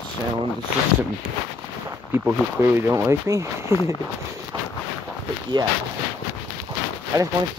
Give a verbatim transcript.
challenge. It's just some people who clearly don't like me. But yeah, I just wanted to